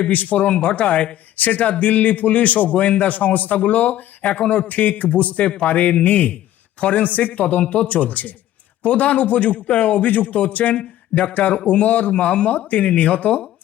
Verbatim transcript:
বিস্ফোরণ ঘটায় সেটা দিল্লি পুলিশ ও গোয়েন্দা সংস্থাগুলো এখনো ঠিক বুঝতে পারেনি। ফরেনসিক তদন্ত চলছে। প্রধান উপযুক্ত অভিযুক্ত হচ্ছেন ডক্টর উমর মোহাম্মদ, তিনি নিহত।